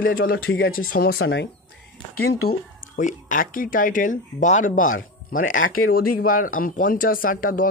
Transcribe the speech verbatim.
चलो ठीक है समस्या नहीं किन्तु ওই একই টাইটেল বারবার মানে একের অধিকবার পঞ্চাশ ষাটটা দশ